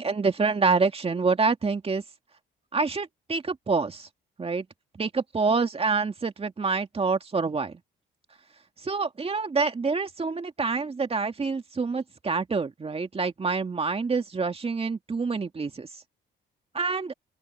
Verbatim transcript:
in different direction, what I think is I should take a pause, right? Take a pause and sit with my thoughts for a while. So, you know, that there are so many times that I feel so much scattered, right? Like my mind is rushing in too many places. And